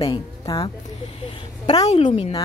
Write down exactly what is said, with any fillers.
tem, tá? Para iluminar